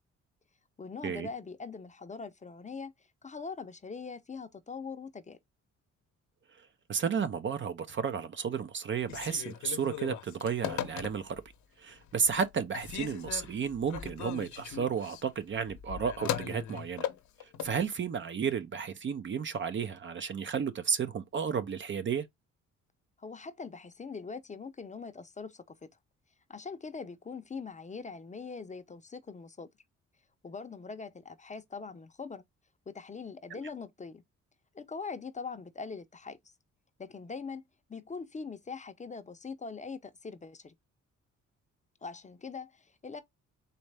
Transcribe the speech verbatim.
والنوع ده أوكي. بقى بيقدم الحضارة الفرعونية كحضارة بشرية فيها تطور وتجارب. بس أنا لما بقرا أو بتفرج على مصادر مصرية Il بحس إن الصورة telefono كده debajo. بتتغير عن الإعلام الغربي. بس حتى الباحثين Filter المصريين ممكن إن هم راح يتأثروا أعتقد يعني بآراء أو اتجاهات معينة. فهل في معايير الباحثين بيمشوا عليها علشان يخلوا تفسيرهم أقرب للحيادية؟ هو حتى الباحثين دلوقتي ممكن إن هم يتأثروا بثقافتهم، عشان كده بيكون في معايير علمية زي توثيق المصادر، وبرضه مراجعة الأبحاث طبعا من خبرة، وتحليل الأدلة النقدية. القواعد دي طبعا بتقلل التحيز، لكن دايما بيكون في مساحة كده بسيطة لأي تأثير بشري. وعشان كده